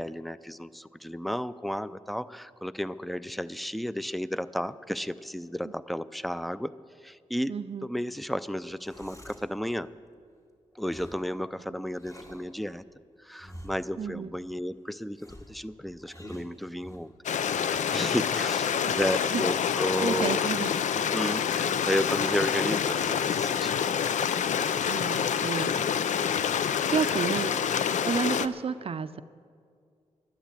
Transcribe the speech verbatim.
Ele, né, fiz um suco de limão com água, e tal, coloquei uma colher de chá de chia, deixei hidratar, porque a chia precisa hidratar pra ela puxar a água, e Uhum. tomei esse shot, mas eu já tinha tomado café da manhã. Hoje eu tomei o meu café da manhã dentro da minha dieta, mas eu fui ao Uhum. banheiro e percebi que eu tô com o intestino preso, acho que eu tomei muito vinho ontem. Né, eu tô Entendi. uhum, daí eu tô me reorganizando nesse sentido. Hum. E assim, né, olhando pra sua casa